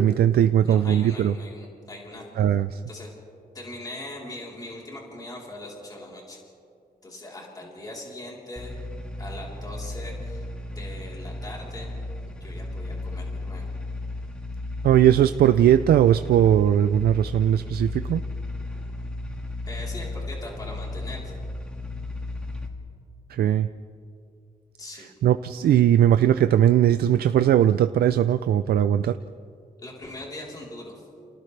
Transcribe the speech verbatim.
Intermitente y me No, ahí confundí, no, pero, ahí no, ahí nada. am, Entonces, terminé, mi, mi última comida fue a las ocho de la noche. Entonces, hasta el día siguiente, a las doce de la tarde, yo ya podía comer de nuevo. oh, ¿y eso es por dieta o es por alguna razón en específico? Eh, sí, es por dieta, para mantenerte. Ok. Sí. No, pues, y me imagino que también necesitas mucha fuerza de voluntad para eso, ¿no? Como para aguantar. Los primeros días son duros.